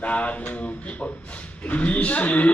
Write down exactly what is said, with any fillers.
나누기 어, 이십